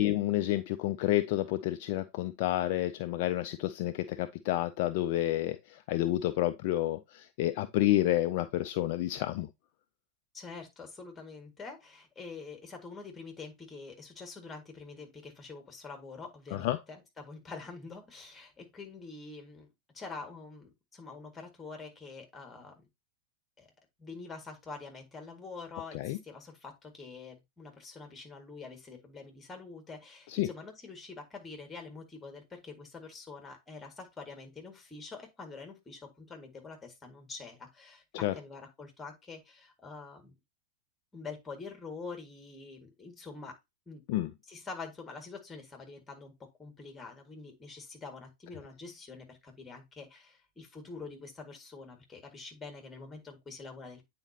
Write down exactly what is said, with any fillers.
Un esempio concreto da poterci raccontare, cioè magari una situazione che t'è capitata dove hai dovuto proprio, ehm, aprire una persona diciamo. Certo, assolutamente. Ehm, è stato uno dei primi tempi che è successo durante i primi tempi che facevo questo lavoro, Ah-ah. ovviamente, stavo imparando e quindi, mhmm, c'era un insomma un operatore che, uhm, ehm, veniva saltuariamente al lavoro, Okay. insisteva sul fatto che una persona vicino a lui avesse dei problemi di salute, insomma Sì. non si riusciva a capire il reale motivo del perché questa persona era saltuariamente in ufficio e quando era in ufficio puntualmente con la testa non c'era. Infatti Cer aveva raccolto anche, uhm, un bel po' di errori, insomma, mhmm, Mh. si stava insomma la situazione stava diventando un po' complicata, quindi necessitava un attimino Okay. una gestione per capire anche il futuro di questa persona, perché capisci bene che nel momento in cui si lavora nel